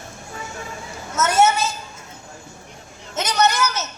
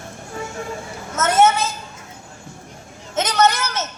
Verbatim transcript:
മറിയാമേ, എടി മറിയാമേ.